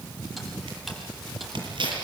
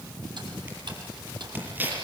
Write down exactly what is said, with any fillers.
(no speech)